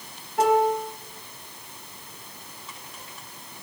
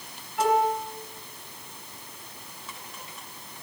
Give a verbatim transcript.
(no speech)